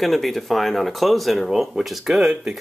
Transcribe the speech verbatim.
going to be defined on a closed interval, which is good because